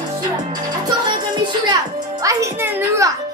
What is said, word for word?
I told her it's gonna be a shootout. Why is he hitting in the rock?